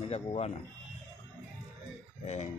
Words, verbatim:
Kuwana. Eh